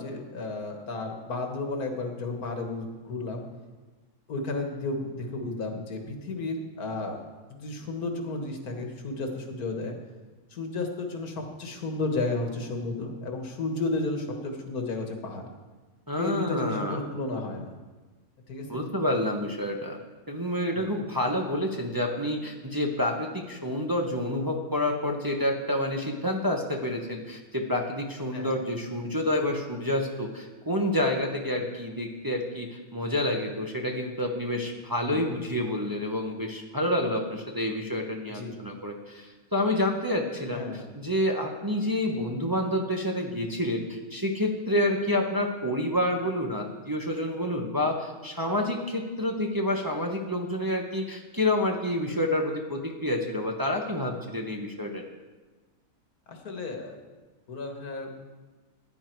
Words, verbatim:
তার বান্দরবন একবার যখন পাহাড়ে ঘুরলাম, ওইখানে দেখে বুঝলাম যে পৃথিবীর যদি সৌন্দর্য কোনো জিনিস থাকে, সূর্যাস্ত সূর্যোদয়, সূর্যাস্তের জন্য সবচেয়ে সুন্দর জায়গা হচ্ছে সমুদ্র, এবং সূর্যোদয়ের জন্য সবচেয়ে সুন্দর জায়গা হচ্ছে পাহাড়। এই দুটো জিনিসের কোনো তুলনা হয় না। ঠিক আছে? বুঝতে পারলাম বিষয়টা। এবং এটা খুব ভালো বলেছেন যে আপনি যে প্রাকৃতিক সৌন্দর্য অনুভব করার পর যে এটা একটা মানে সিদ্ধান্তে আসতে পেরেছেন যে প্রাকৃতিক হ্যাঁ, সৌন্দর্য, সূর্যোদয় বা সূর্যাস্ত কোন জায়গা থেকে আরকি দেখতে আরকি মজা লাগে। তো সেটা কিন্তু আপনি বেশ ভালোই বুঝিয়ে বললেন এবং বেশ ভালো লাগলো আপনার সাথে এই বিষয়টা নিয়ে জি, আলোচনা করে। তো আমি জানতে চাচ্ছিলাম হ্যাঁ, যে আপনি যে বন্ধু-বান্ধবদের সাথে গেছিলেন, সেক্ষেত্রে আরকি আপনার পরিবার বলুন, আত্মীয়স্বজন বলুন বা সামাজিক ক্ষেত্র থেকে বা সামাজিক লোকজনের আরকি কিরকম আরকি এই বিষয়টার প্রতি প্রতিক্রিয়া ছিল বা তারা কি ভাবছিলেন এই বিষয়টা নিয়ে? আসলে ঘোরাফেরার